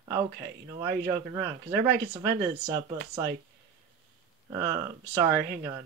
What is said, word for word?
okay, you know, why are you joking around? Because everybody gets offended and stuff, but it's like, um, sorry, hang on.